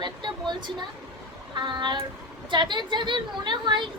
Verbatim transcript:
একটা বলছি না। আর যাদের যাদের মনে হয়